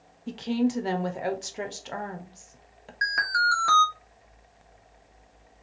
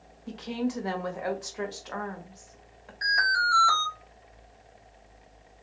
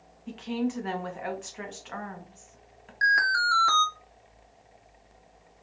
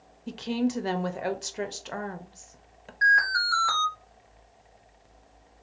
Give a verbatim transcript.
He came to them with outstretched arms.